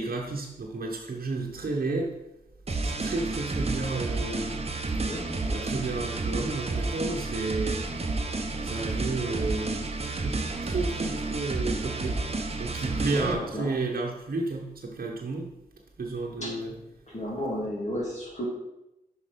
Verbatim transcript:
Les graphismes, donc on va être sur quelque chose de très réel, très très très bien, euh, très bien, donc c'est un jeu euh, trop trop très complet, donc qui plaît à un très large public, hein. Ça plaît à tout le monde, t'as besoin de... Clairement, ouais, ouais c'est surtout